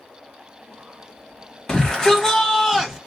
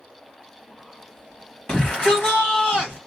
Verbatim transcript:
Come on!